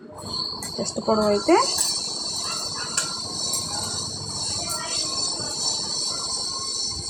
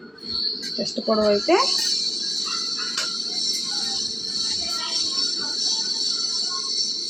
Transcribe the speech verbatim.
just పొడవు అయితే